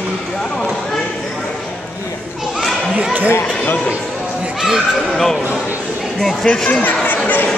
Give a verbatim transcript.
You get cake? No cake. You get cake? No, no cake. You going fishing?